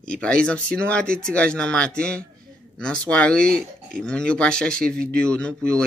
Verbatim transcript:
Et par exemple, si nous ratons tirage dans matin, dans soirée, mon yo pas chercher vidéo nous pour